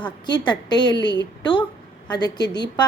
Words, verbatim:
ಅಕ್ಕಿ ತಟ್ಟೆಯಲ್ಲಿ ಇಟ್ಟು ಅದಕ್ಕೆ ದೀಪ